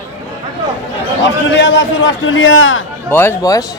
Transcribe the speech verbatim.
Australia বাছুর Australia বয়স বয়স